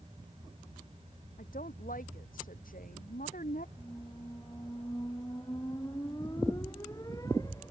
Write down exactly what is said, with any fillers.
"I don't like it," said Jane. "Mother never..."